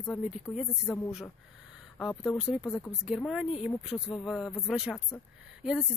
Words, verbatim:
в Америку ездить из-за мужа, потому что мы познакомились в Германии, и ему пришлось возвращаться.